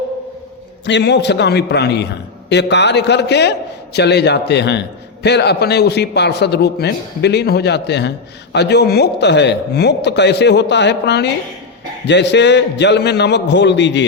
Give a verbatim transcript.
ये मोक्षगामी प्राणी हैं, ये कार्य करके चले जाते हैं, फिर अपने उसी पार्षद रूप में विलीन हो जाते हैं। और जो मुक्त है, मुक्त कैसे होता है प्राणी? जैसे जल में नमक घोल दीजिए,